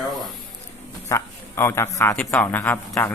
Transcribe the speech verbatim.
ออกจากขาสิบสองนะครับจาก